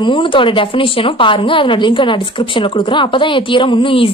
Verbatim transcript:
மூணுத்தோட டெஃபினிஷனும் பாருங்க, அதனோட லிங்க் நான் டிஸ்கிரிப்ஷன்ல கொடுக்குறேன். அப்பதான் என் தியரம் இன்னும் ஈஸி